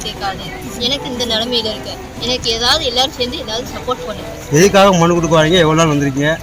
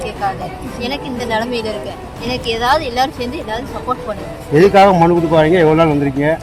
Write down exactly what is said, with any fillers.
சேர்க்காது. எனக்கு இந்த நிலைமையில இருக்கு. எனக்கு ஏதாவது எல்லாரும் சேர்ந்து ஏதாவது சப்போர்ட் பண்ணுங்க. எதுக்காக மனு கொடுக்க வரீங்க? எவ்வளோ நாள் வந்திருக்கீங்க?